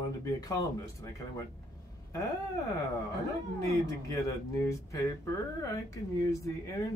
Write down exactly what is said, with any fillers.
wanted to be a columnist, and I kind of went, oh, I don't need to get a newspaper. I can use the internet.